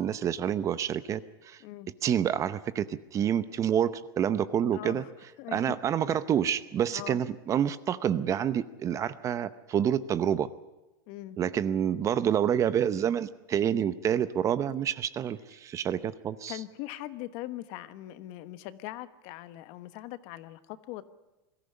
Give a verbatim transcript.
الناس اللي شغالين جوّه الشركات، إمم. الteam بقى عارفة فكرة الteam team works والكلام ده كلّه آه، وكده، أيوه. أنا أنا ما جرّبتوش، بس آه. كان أنا مفتقد عندي اللي عارفة فضول التجربة، إمم. لكن برضه لو رجع بيّا الزمن تاني وتالت ورابع مش هاشتغل في شركات كان خالص. في حد طيب مساع م م مشجّعك على أو مساعدك على الخطوة